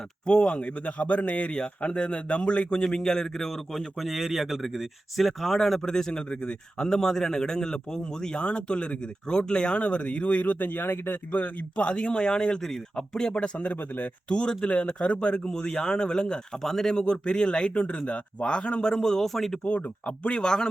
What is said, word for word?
போவாங்க. இப்ப இந்த ஹபர்ன ஏரியா அந்த தம்புளை கொஞ்சம் இங்கால இருக்கிற ஒரு கொஞ்சம் கொஞ்சம் ஏரியாக்கள் இருக்குது, சில காடான பிரதேசங்கள் இருக்குது. அந்த மாதிரியான இடங்கள்ல போகும்போது யானை தொல்லை இருக்குது. ரோட்ல யானை வருது, இருபது இருபத்தஞ்சு யானை கிட்ட இப்ப இப்ப அதிகமா யானைகள் தெரியுது. அப்படியாப்பட்ட சந்தர்ப்பத்துல தூரத்துல அந்த கருப்பா இருக்கும்போது யானை விளங்க. அப்ப அந்த டைமுக்கு ஒரு பெரிய லைட் ஒன்று இருந்தா வாகனம் வரும்போது ஆஃப் பண்ணிட்டு போகட்டும். அப்படி வாகனம்